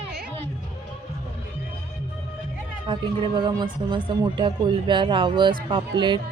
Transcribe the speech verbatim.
काकींकडे बघा मस्त मस्त मोठ्या कोलब्या, रावस, पापलेट